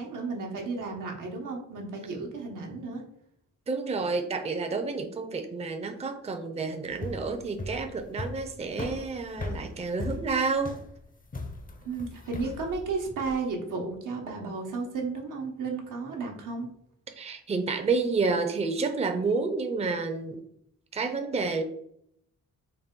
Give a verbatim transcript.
nữa mình lại phải đi làm lại, đúng hông? Mình phải giữ cái hình ảnh nữa. Đúng rồi, đặc biệt là đối với những công việc mà nó có cần về hình ảnh nữa thì cái áp lực đó nó sẽ, a, lại càng lớn lao. Ừm, hình như có mấy cái spa dịch vụ cho bà bầu sau sinh, đúng hông? Linh có đặt hông? Hiện tại bây giờ thì rất là muốn nhưng mà cái vấn đề